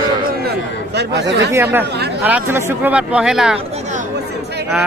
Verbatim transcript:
আচ্ছা দেখি আমরা, আর আজ ছিল শুক্রবার পহেলা।